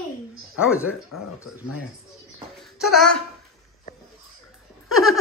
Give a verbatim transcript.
Oh, is it? Oh, I thought it was my hair. Ta-da!